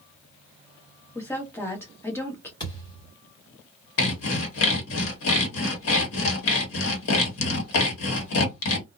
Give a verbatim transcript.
Without that, I don't...